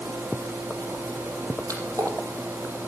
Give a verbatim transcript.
(no speech)